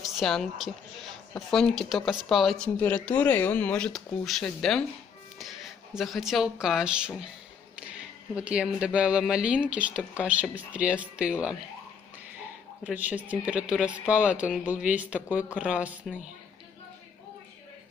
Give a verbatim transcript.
овсянки. Афоньке только спала температура, и он может кушать, да? Захотел кашу. Вот я ему добавила малинки, чтобы каша быстрее остыла. Вроде сейчас температура спала, а то он был весь такой красный.